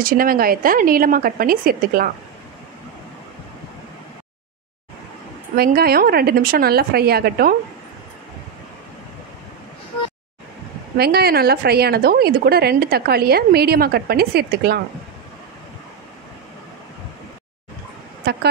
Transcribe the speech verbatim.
சின்ன வெங்காயத்தை நீளமாக கட் பண்ணி சேர்த்துக்கலாம். வெங்காயம் ரெண்டு நிமிஷம் நல்லா ஃப்ரை ஆகட்டும். வெங்காயம் நல்லா ஃப்ரை ஆனதும் இது கூட ரெண்டு தக்காளியை மீடியமாக கட் பண்ணி சேர்த்துக்கலாம். தக்காளி